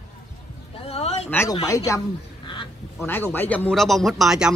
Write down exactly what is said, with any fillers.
Trời ơi, hồi nãy còn bảy trăm. À. Hồi nãy còn bảy trăm mua đá bông hết ba trăm.